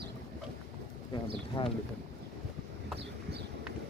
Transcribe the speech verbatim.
เป็นท่าเรือ